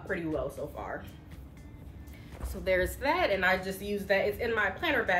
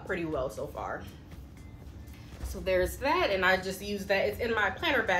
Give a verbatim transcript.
pretty well so far. So there's that, and I just use that. It's in my planner bag.